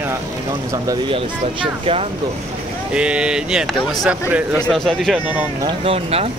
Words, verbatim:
I nonni sono andati via, le sta cercando e niente, come sempre, lo stavo dicendo nonna? Nonna?